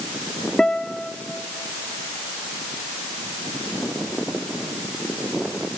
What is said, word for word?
(no speech)